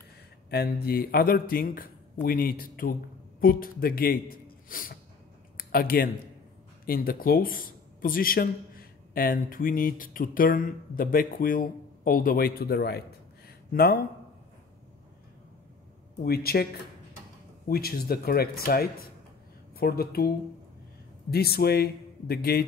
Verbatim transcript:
And the other thing, we need to put the gate again in the close position, and we need to turn the back wheel all the way to the right. Now we check which is the correct side for the tool. This way the gate